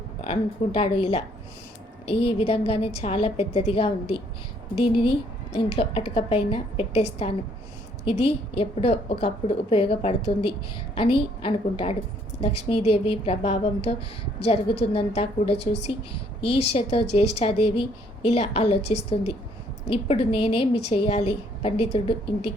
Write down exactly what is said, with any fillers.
అనుకుంటాడు. ఇలా ఈ విధంగానే చాలా పెద్దదిగా ఉంది, దీనిని ఇంట్లో అటక పైన పెట్టేస్తాను, ఇది ఎప్పుడో ఒకప్పుడు ఉపయోగపడుతుంది అని అనుకుంటాడు. లక్ష్మీదేవి ప్రభావంతో జరుగుతుందంతా కూడా చూసి ఈర్ష్యతో జ్యేష్ఠాదేవి ఇలా ఆలోచిస్తుంది. ఇప్పుడు నేనేమి చేయాలి? పండితుడు ఇంటికి